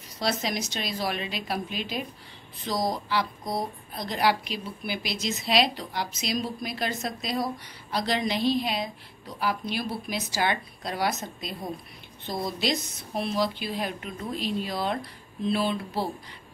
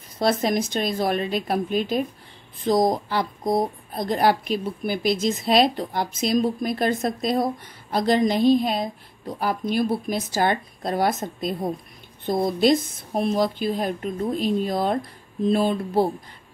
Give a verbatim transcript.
First semester is already completed. सो आपको अगर आपकी बुक में पेजेस है तो आप सेम बुक में कर सकते हो, अगर नहीं है तो आप न्यू बुक में स्टार्ट करवा सकते हो। So this homework you have to do in your notebook.